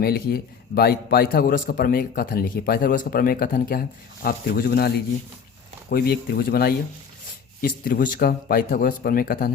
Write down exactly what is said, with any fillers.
में लिखिए। By Pythagoras का प्रमेय का कथन लिखिए। पाइथागोरस का प्रमेय का कथन क्या है? आप त्रिभुज बना लीजिए, कोई भी एक त्रिभुज बनाइए। इस त्रिभुज का पाइथागोरस प्रमेय कथन है